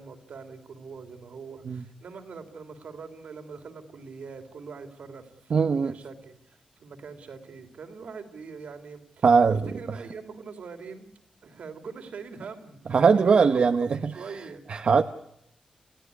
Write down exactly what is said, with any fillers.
بتاعنا يكون هو زي ما هو. مم. انما احنا لما اتخرجنا لما دخلنا الكليات كل واحد اتفرق في مكان شكل في مكان شكل كان الواحد يعني افتكر ان ايام ما كنا صغيرين ما كناش شايلين هم، عادي بقى اللي كنا يعني بنخرج شويه.